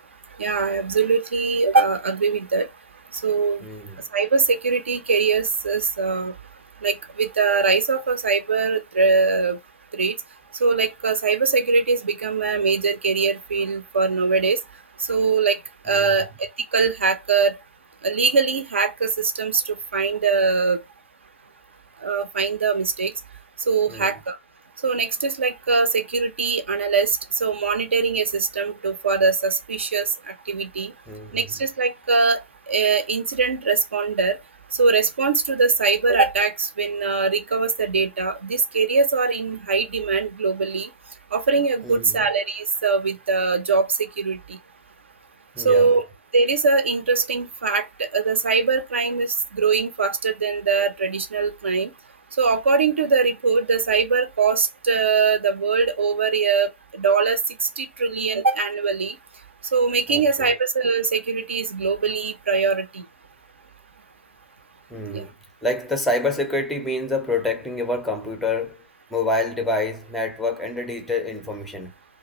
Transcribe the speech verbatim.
Yeah, I absolutely uh, agree with that. So, Mm. cyber security careers is uh, like with the rise of a cyber thre- threats. So, like uh, cyber security has become a major career field for nowadays. So, like uh, Mm. ethical hacker, uh, legally hack the systems to find uh, uh, find the mistakes. So Mm. hacker. So next is like a security analyst, so monitoring a system to for the suspicious activity. Next Mm. is like a, a incident responder, so response to the cyber attacks when uh, recovers the data. These careers are in high demand globally, offering a good Mm. salaries uh, with uh, job security. Yeah. So there is a interesting fact: uh, the cyber crime is growing faster than the traditional crime. So according to the report, the cyber cost uh, the world over a dollar sixty trillion annually. So making a Okay. cyber se- security is globally priority. Yeah. Hmm. Like the cybersecurity means the protecting your computer, mobile device, network, and the digital information.